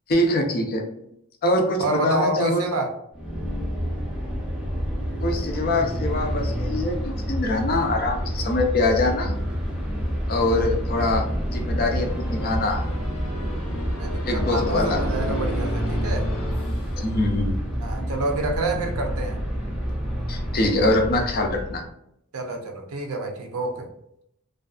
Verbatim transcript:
ठीक है ठीक है। और कुछ और बताना बताओ कोई चाहोगे? सेवा। कोई सेवा सेवा बस यही है कि उस दिन रहना, आराम से समय पे आ जाना और थोड़ा जिम्मेदारी अपनी निभाना, एक खाना दोस्त वाला। वाना हो जाएगा बढ़िया से, ठीक है। हम्म। हाँ चलो अभी रख रहे हैं, फिर करते हैं। ठीक है, और अपना ख्याल रखना। चलो चलो ठीक है भाई, ठीक, ओके।